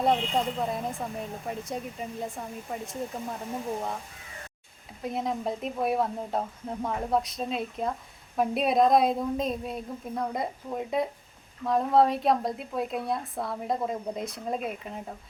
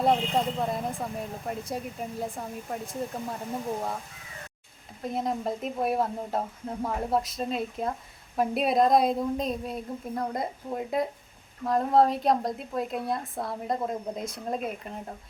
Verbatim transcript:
അവർക്ക് അത് പറയാനേ സമയമുള്ളൂ. പഠിച്ചാൽ കിട്ടണില്ല സ്വാമി, പഠിച്ചതൊക്കെ മറന്നു പോവാ. അപ്പം ഞാൻ അമ്പലത്തിൽ പോയി വന്നു കേട്ടോ. മാള് ഭക്ഷണം കഴിക്കുക, വണ്ടി വരാറായതുകൊണ്ട് വേഗം പിന്നെ അവിടെ പോയിട്ട് മാളും മാമിക്ക് അമ്പലത്തിൽ പോയി കഴിഞ്ഞാൽ സ്വാമിയുടെ കുറേ ഉപദേശങ്ങൾ കേൾക്കണം കേട്ടോ.